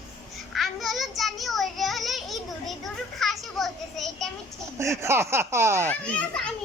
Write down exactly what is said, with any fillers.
আমি হলো জানি ওইটা হলো ইঁদুর ইঁদুর খাসি বলতেছে এটা আমি ঠিক জানি